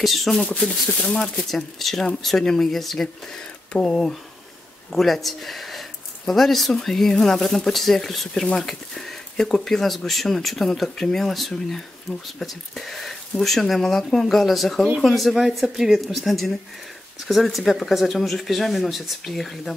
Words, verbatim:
Что мы купили в супермаркете? Вчера, сегодня мы ездили погулять в Ларису и на обратном пути заехали в супермаркет. Я купила сгущенное, что-то оно так примялось у меня, ну, господи. Сгущенное молоко, Гала Захаруха называется. Привет, Константин. Сказали тебя показать, он уже в пижаме носится, приехали домой.